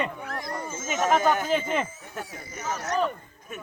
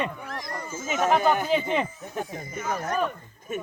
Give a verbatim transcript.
तुझे कहा तो तुझे